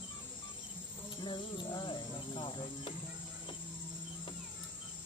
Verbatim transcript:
nữ ơi